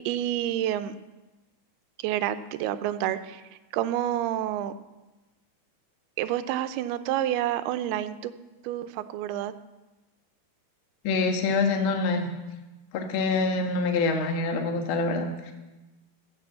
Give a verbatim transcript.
Y em, ¿qué era que te iba a preguntar? ¿Cómo eh, vos estás haciendo todavía online tu, tu facu, verdad? Eh, se iba haciendo online, porque no me quería más ir a la facultad, la verdad.